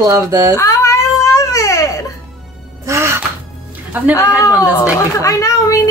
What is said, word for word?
Love this. Oh, I love it. I've never oh, had one this big before. I know, me neither.